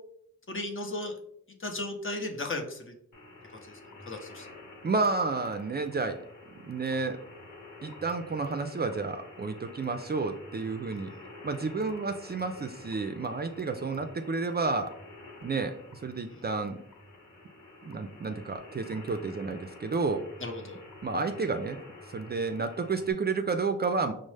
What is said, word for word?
取り除いた状態で仲良くするって感じですか？形として。まあね、じゃあ、ね、一旦この話はじゃあ置いときましょうっていう風に、まあ、自分はしますし、まあ、相手がそうなってくれれば、ね、それで一旦なんなんていうか停戦協定じゃないですけど、なるほど。まあ、相手がね、それで納得してくれるかどうかは